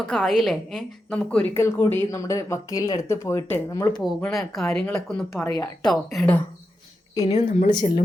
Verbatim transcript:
ഒക്കെ ആയില്ലേ, നമുക്ക് ഒരിക്കൽ കൂടി നമ്മുടെ വക്കീലിൻ്റെ അടുത്ത് പോയിട്ട് നമ്മൾ പോകുന്ന കാര്യങ്ങളൊക്കെ ഒന്ന് പറയാം കേട്ടോ. എടാ ഇനിയും നമ്മൾ ചെല്ലും